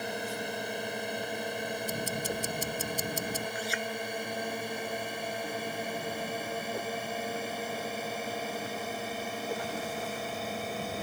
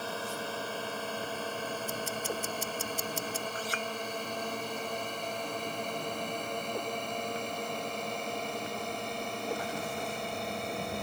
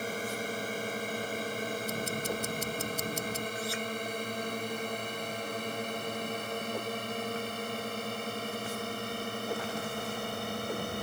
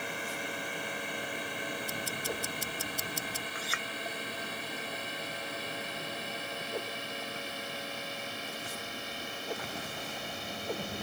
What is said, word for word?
(no speech)